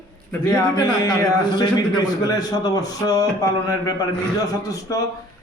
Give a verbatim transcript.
আমি আসলে শতবর্ষ পালনের ব্যাপারে নিজেও সচেষ্ট